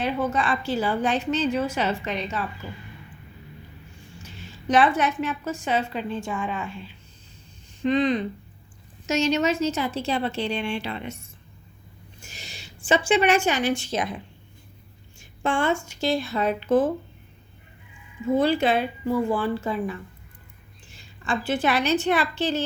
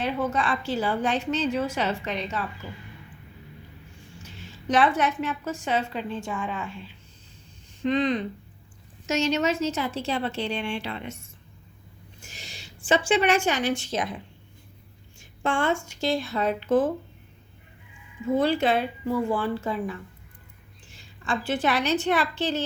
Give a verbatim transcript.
होगा आपकी love life में, जो सर्व करेगा आपको, लव लाइफ में आपको सर्व करने जा रहा है। हम्म तो यूनिवर्स नहीं चाहती कि आप अकेले रहें टॉरस। सबसे बड़ा चैलेंज क्या है? पास्ट के हर्ट को भूल कर मूव ऑन करना। अब जो चैलेंज है आपके लिए